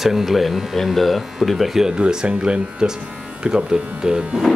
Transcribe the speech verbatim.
sand gland, and uh, put it back here, do the sand gland, just pick up the, the